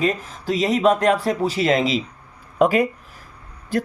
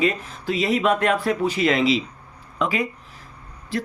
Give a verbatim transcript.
तो यही बातें आपसे पूछी जाएंगी। ओके।